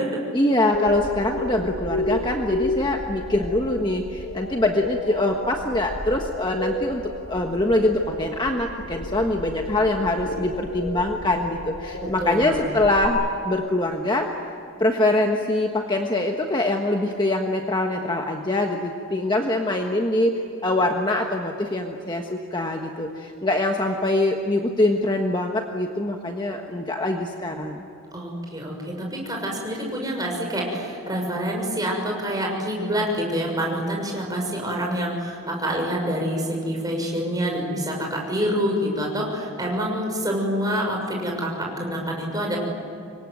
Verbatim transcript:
Iya, kalau sekarang udah berkeluarga kan, jadi saya mikir dulu nih, nanti budgetnya c eee, pas nggak, terus, eee, nanti untuk eee, belum lagi untuk pakaian anak, pakaian suami, banyak hal yang harus dipertimbangkan gitu. Makanya Betul. setelah berkeluarga, preferensi pakaian saya itu kayak yang lebih ke yang netral-netral aja gitu, tinggal saya mainin di, eee, warna atau motif yang saya suka gitu, nggak yang sampai ngikutin tren banget gitu, makanya enggak lagi sekarang. Oke oke, tapi Kakak sendiri punya nggak sih kayak referensi atau kayak kiblat gitu ya, panutan siapa sih orang yang Kakak lihat dari segi fashion-nya dan bisa Kakak tiru gitu? Atau emang semua outfit yang Kakak kenakan itu ada